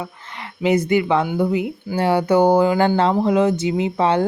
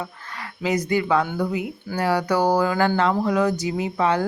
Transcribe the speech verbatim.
মেজদির বান্ধবী, তো ওনার নাম হলো জিমি পাল।